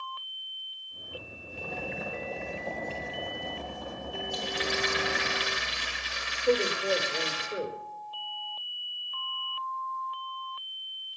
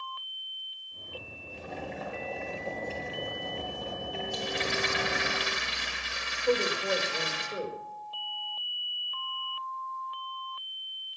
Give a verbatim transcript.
Holding point one two.